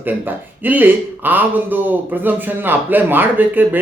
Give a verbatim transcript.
ಅಂತ. ಇಲ್ಲಿ ಆ ಒಂದು ಪ್ರಿಸಂಪ್ಷನ್ನ ಅಪ್ಲೈ ಮಾಡಬೇಕೇ